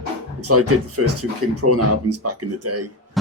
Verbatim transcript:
which I did the first two King Prawn albums back in the day.